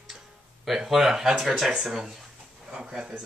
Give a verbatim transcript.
Wait, hold on. I have to go check seven. Oh crap, there's